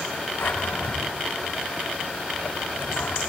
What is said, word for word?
(no speech)